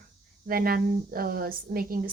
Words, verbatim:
when I'm uh, making the